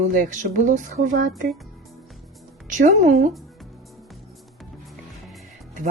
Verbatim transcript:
легше було сховати. Чому?